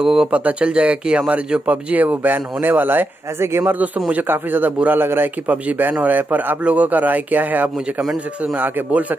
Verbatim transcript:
लोगों को पता चल जाएगा कि हमारे जो पबजी है वो बैन होने वाला है। ऐसे गेमर दोस्तों मुझे काफी ज्यादा बुरा लग रहा है कि पबजी बैन हो रहा है, पर आप लोगों का राय क्या है आप मुझे कमेंट सेक्शन में आके बोल सकते